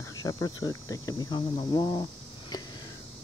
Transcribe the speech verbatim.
shepherd's hook that can be hung on the wall.